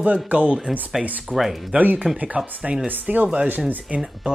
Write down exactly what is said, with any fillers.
Gold and space grey, though you can pick up stainless steel versions in black.